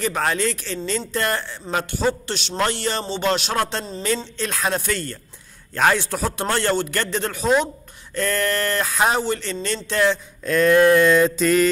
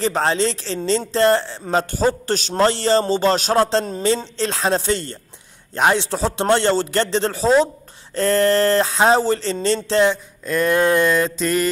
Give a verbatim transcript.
يجب عليك ان انت ما تحطش ميه مباشره من الحنفيه. عايز تحط ميه وتجدد الحوض، حاول ان انت